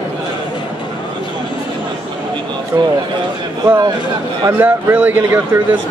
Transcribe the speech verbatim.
Cool. Well, I'm not really going to go through this